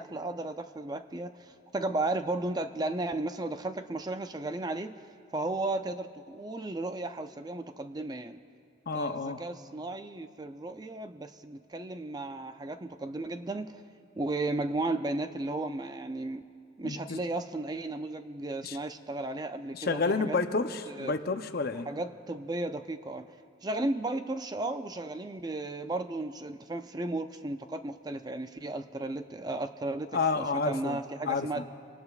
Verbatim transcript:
دخل اقدر ادخل معاك فيها. محتاج ابقى عارف برضو انت، لان يعني مثلا لو دخلتك في مشروع احنا شغالين عليه، فهو تقدر تقول رؤيه حوسبيه متقدمه يعني، اه كالذكاء اه الصناعي في الرؤيه، بس بنتكلم مع حاجات متقدمه جدا، ومجموعه البيانات اللي هو ما يعني مش هتلاقي اصلا اي نموذج صناعي ش- اشتغل عليها قبل كده، شغالين وحاجات ببايتورش بايتورش ولا ايه؟ حاجات طبيه دقيقه اه. شغالين بباي تورش اه، وشغالين ب- برضه انت فاهم فريم وركس ونطاقات مختلفه، يعني في التراليتكس اه لو اه سمعت عارفه عنها، في حاجه عارفه. اسمها